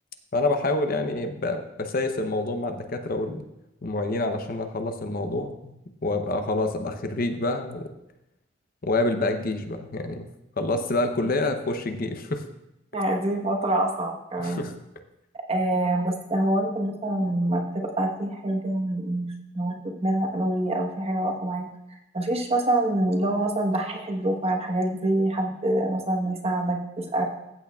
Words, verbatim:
فأنا باحاول يعني إيه، ب باسايس الموضوع مع الدكاترة وال والمعيدين علشان أخلّص الموضوع، وأبقى خلاص أبقى خرّيج بقى وقابل بقى الجيش بقى، يعني خلّصت بقى الكلية هاخش الجيش. يعني دي فترة أصعب كمان. آه بس هو انت مثلا لما بتبقى في حاجة مش موجود منها أولوية أو في حاجة واقفة معاك، مفيش مثلا اللي هو مثلا دحيح الدفعة الحاجات دي حد مثلا يساعدك يسألك؟